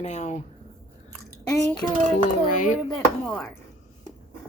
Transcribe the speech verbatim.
Now, and it's pretty cool, right? A little bit more.